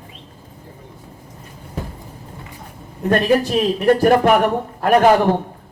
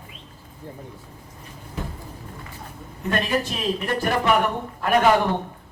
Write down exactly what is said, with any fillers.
இந்த நிகழ்ச்சி மிகச் சிறப்பாகவும் அழகாகவும்